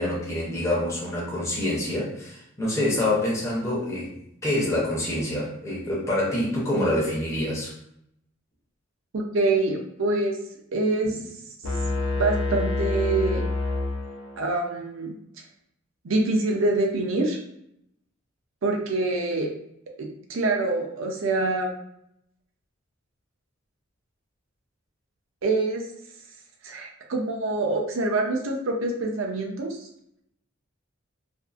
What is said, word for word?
no tienen, digamos, una conciencia. No sé, estaba pensando, eh, ¿qué es la conciencia? Eh, para ti, ¿tú cómo la definirías? Okey, pues es bastante, am, difícil de definir porque, claro, o sea, es como observar nuestros propios pensamientos